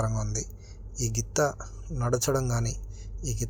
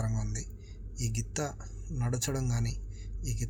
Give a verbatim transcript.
ఉంది. ఈ గిత్త నడచడం కానీ ఈ గిత్త